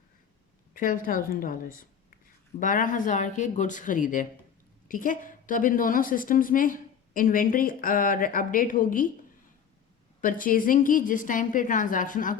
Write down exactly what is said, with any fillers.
Twelve thousand dollars, बारह हज़ार के गुड्स ख़रीदे, ठीक है। तो अब इन दोनों सिस्टम्स में इन्वेंट्री अपडेट होगी परचेजिंग की जिस टाइम पे ट्रांजैक्शन